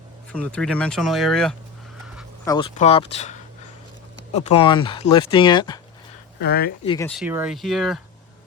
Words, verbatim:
from the three-dimensional area that was popped upon lifting it. All right, you can see right here